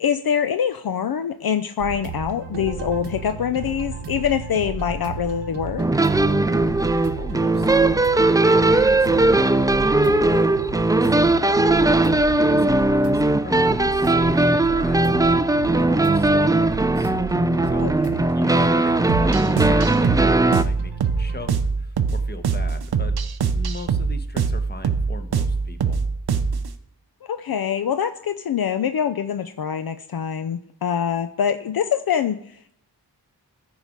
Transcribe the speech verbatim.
Is there any harm in trying out these old hiccup remedies, even if they might not really work? Okay. You might make you choke or feel bad, but most of these tricks are fine for most people. Okay, well, that's good to know. Maybe I'll give them a try next time. Uh, but this has been